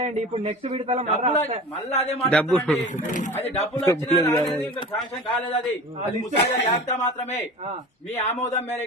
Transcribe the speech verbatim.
ఇప్పుడు నెక్స్ట్ విడతలో మళ్ళీ అదే డబ్బు అది డబ్బులు వచ్చినా కాలేదు, ఇంకా శాంక్షన్ కాలేదు. అది అది ముసాయిదా జాబితా మాత్రమే. మీ ఆమోదం మేరకు